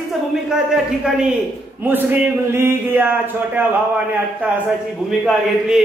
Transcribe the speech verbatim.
भूमिका त्या ठिकाणी मुस्लिम लीग या छोट्या भावाने अट्टहासाची भूमिका घेतली।